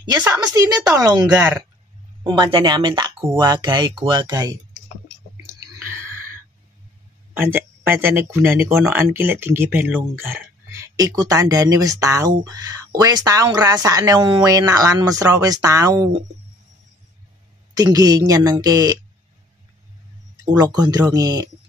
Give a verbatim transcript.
Ya sak mestine to longgar. Pancene amen tak gua gawe gua gawe. Pancen pancene gunane konoan ki lek tinggi ben longgar. Iku tandane wis tau, wis tau ngrasakne enak lan mesra, wis tau tinggi nyenengke ula gondronge